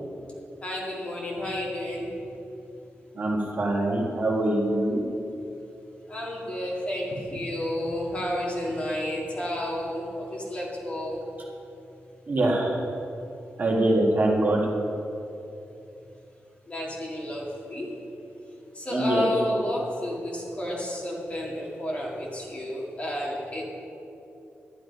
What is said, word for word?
Hi, good morning. How are you doing? I'm fine. How are you? I'm good, thank you. How is the night? How have you slept well? Yeah, I did. Thank God. That's really lovely. So I Yes. would love to discuss something important with you. Um, it